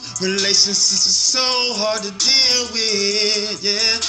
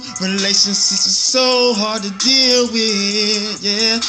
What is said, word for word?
Relationships are so hard to deal with, yeah.